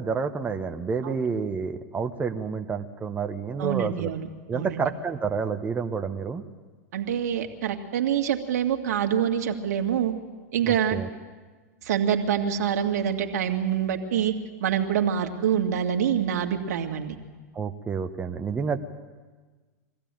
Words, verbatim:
జరుగుతున్నాయి గాని బేబీ అవును. ఔట్ సైడ్ మూవ్‌మెంట్ అంటున్నారు. ఏందో అవునండి. అసలు అవును. ఇదంతా అవునండి. కరెక్ట్ అంటారా? ఇలా చేయడం కూడా మీరు? అంటే కరెక్ట్ అని చెప్పలేము. కాదు అని చెప్పలేము. ఇంకా ఓకే. సందర్భానుసారం లేదంటే టైంని బట్టి మనం కూడా మారుతూ ఉండాలని నా అభిప్రాయం అండి. ఓకే. ఓకే అండి. నిజంగా